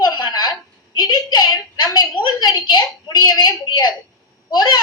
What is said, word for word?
ஆனால் இடுக்கன் நம்மை மூழ்கடிக்க முடியவே முடியாது. ஒரு